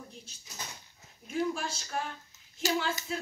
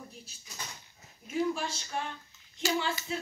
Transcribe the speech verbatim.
geçti. Gün başka, hem asır